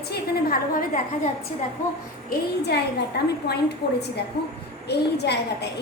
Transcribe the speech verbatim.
এখানে ভালোভাবে দেখা যাচ্ছে, দেখো এই জায়গাটা আমি পয়েন্ট করেছি, দেখো এই জায়গাটা